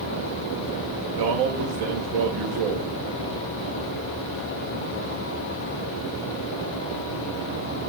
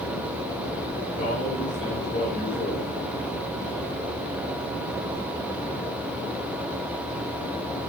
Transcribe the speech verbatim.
Dolls and twelve years old.